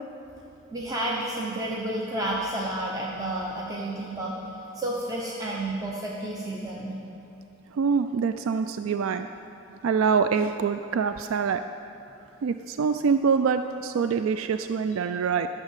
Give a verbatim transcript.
We had this incredible crab salad at the at a little pub, so fresh and perfectly seasoned. Oh, that sounds divine. I love a good crab salad. It's so simple but so delicious when done right.